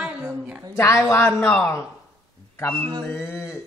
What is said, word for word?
trái hoa non cầm